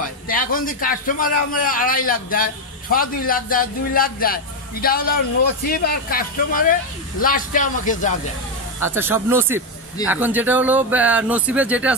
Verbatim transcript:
এখন যে কাস্টমার আমার আড়াই লাখ দেয়, ছ দুই লাখ দেয়, দুই লাখ দেয়, এটা হলো নসিব আর কাস্টমারে লাস্টে আমাকে যা দেয়। আচ্ছা, সব নসিব। এখন যেটা হলো নসিবে যেটা